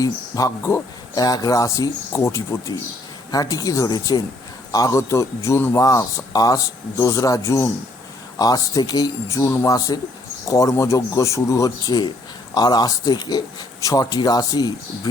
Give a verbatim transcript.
ভাগ্য এক রাশি কোটিপতি। হ্যাঁ, ঠিকই ধরেছেন। আগত জুন মাস, আজ দোসরা জুন, আজ থেকেই জুন মাসের কর্মযজ্ঞ শুরু হচ্ছে। আর আজ থেকে ছটি রাশি